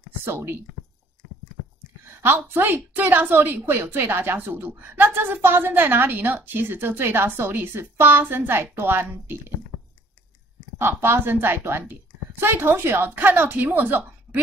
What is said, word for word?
受力。好，所以最大受力会有最大加速度。那这是发生在哪里呢？其实这最大受力是发生在端点，啊，发生在端点。所以同学啊，看到题目的时候，